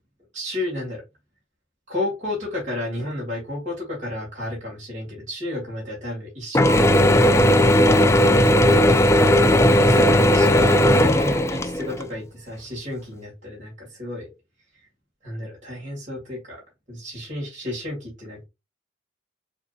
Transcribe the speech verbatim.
中、なんだろう。高校とかから、日本の場合、高校とかから変わるかもしれんけど、中学までは多分一緒に。失語とか言ってさ、思春期になったらなんかすごい、なんだろう、大変そうというか、思春思春期ってなんか